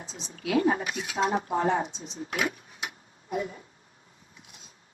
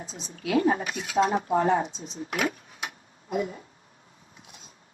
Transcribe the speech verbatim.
அரைச்சி வச்சுருக்கேன். நல்லா திக்கான பாலாக அரைச்சி வச்சுருக்கேன். அதில்